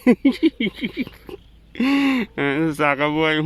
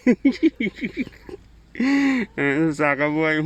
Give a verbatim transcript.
Sa kabuhay